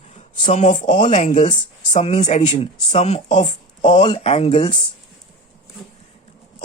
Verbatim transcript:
Sum of all angles, sum means addition, sum of all angles